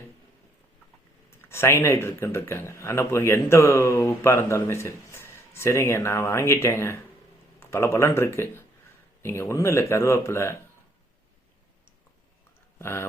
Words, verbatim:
Cyanide இருக்குன்னு இருக்காங்க. ஆனால் எந்த உப்பாக இருந்தாலுமே சரி. சரிங்க, நான் வாங்கிட்டேங்க, பல பலன் இருக்குது. நீங்கள் ஒன்றும் இல்லை, கருவேப்பிலை,